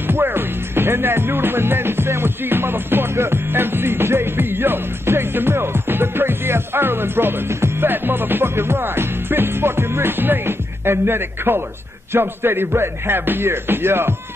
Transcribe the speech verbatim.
Query, and that noodle and then sandwich eating motherfucker M C J B, yo, Jason Mills, the crazy ass Ireland brothers, fat motherfucking rhyme, bitch fucking rich name, and netted colors, jump steady red and Javier, yo.